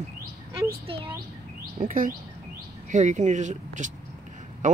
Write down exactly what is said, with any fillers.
I'm scared. Okay. Here, you can use it. Just